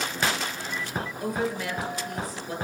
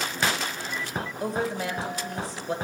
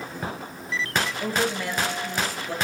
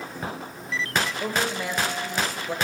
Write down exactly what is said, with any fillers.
Over the mantelpiece, what